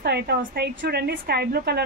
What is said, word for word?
అయితే వస్తాయి. చూడండి స్కై బ్లూ కలర్